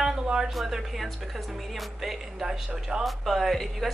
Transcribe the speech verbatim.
on the large leather pants because the medium fit and I showed y'all, but if you guys